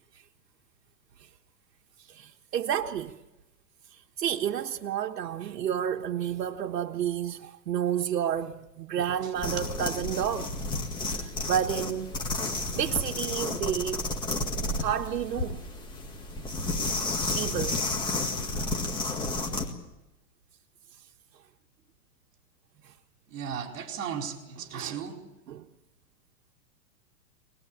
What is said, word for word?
Exactly. See, in a small town, your neighbor probably knows your grandmother's cousin dog. But in big cities, they hardly know people. Yeah, that sounds stressful.